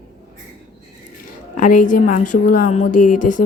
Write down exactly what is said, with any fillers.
আর এই যে মাংসগুলো আম্মু দিয়ে দিতেছে